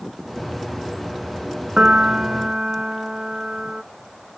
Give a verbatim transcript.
(no speech)